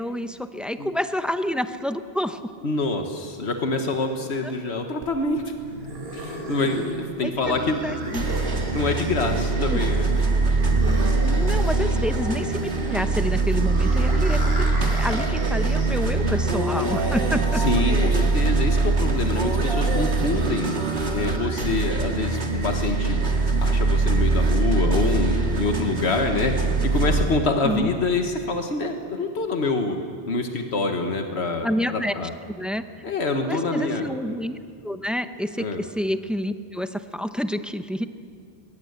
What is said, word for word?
ou isso aqui. Aí começa ali na fila do pão. Nossa, já começa logo cedo já o tratamento. Não é, tem que falar que não é de graça também. Não, mas às vezes nem se me tocasse ali naquele momento eu ia querer, porque ali quem tá ali é o meu eu pessoal. Sim, com certeza. Esse que é o problema, né? As pessoas confundem é, você, às vezes o paciente acha você no meio da rua ou em outro lugar, né? E começa a contar da vida e você fala assim, né? Eu não tô no meu, no meu escritório, né? Pra, a minha veste, né? É, eu não tô mas, na mas minha... Esse, né? Esse, é. esse equilíbrio, essa falta de equilíbrio